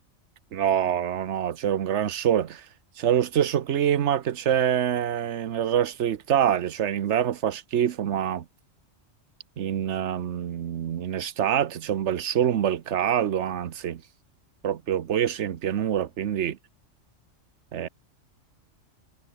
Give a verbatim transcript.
No, no, no, c'era un gran sole. C'è lo stesso clima che c'è nel resto d'Italia, cioè in inverno fa schifo, ma in, ehm, in estate c'è un bel sole, un bel caldo, anzi, proprio poi si è in pianura, quindi